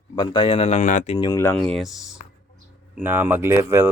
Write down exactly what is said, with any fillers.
Bantayan na lang natin yung langis na mag-level